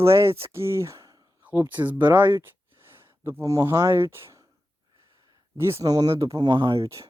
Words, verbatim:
Лецький, хлопці збирають, допомагають. Дійсно, вони допомагають.